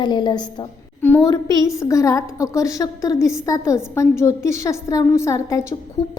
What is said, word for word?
झालेलं असतं. मोरपीस घरात आकर्षक तर दिसतातच, पण ज्योतिषशास्त्रानुसार त्याचे खूप